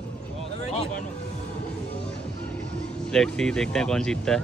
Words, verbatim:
Let's see, देखते हैं कौन जीतता है।